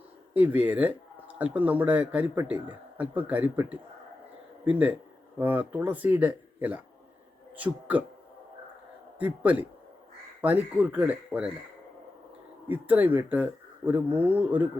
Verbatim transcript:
ഈ വേര്, അല്പം നമ്മുടെ കരിപ്പട്ടിയില്ലേ, അല്പം കരിപ്പട്ടി, പിന്നെ തുളസിയുടെ ഇല, ചുക്ക്, തിപ്പലി, പനിക്കൂർക്കയുടെ ഒരല, ഇത്രയും ഇട്ട് ഒരു മൂ ഒരു